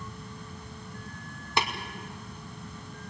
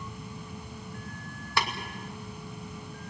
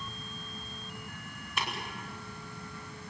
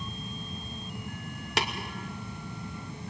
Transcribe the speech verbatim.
(no speech)